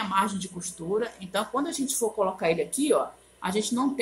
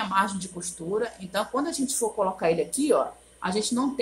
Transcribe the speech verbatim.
a margem de costura. Então, quando a gente for colocar ele aqui, ó, a gente não tem